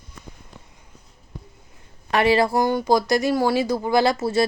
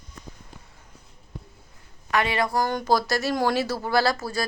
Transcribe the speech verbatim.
আর এরকম প্রত্যেকদিন মনি দুপুরবেলা পুজো